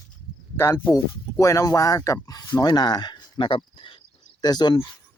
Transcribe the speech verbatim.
การปลูกกล้วยน้ำว้ากับน้อยนานะครับแต่ส่วน